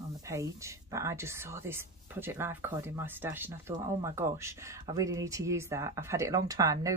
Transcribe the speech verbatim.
on the page, but I just saw this Project Life card in my stash and I thought, oh my gosh, I really need to use that. I've had it a long time, no